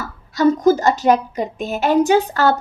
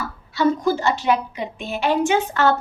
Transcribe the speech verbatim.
हम खुद अट्रैक्ट करते हैं। एंजल्स आप